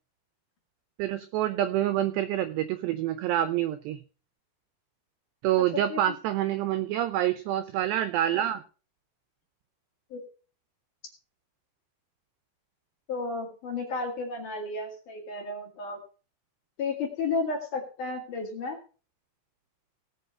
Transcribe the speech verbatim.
फिर उसको डब्बे में बंद करके रख देती हूँ फ्रिज में, खराब नहीं होती। तो अच्छा जब फिर पास्ता खाने का मन किया व्हाइट सॉस वाला डाला। तो वो निकाल के बना लिया, सही कह रहे हो। तो अब तो ये कितनी देर रख सकते हैं फ्रिज में?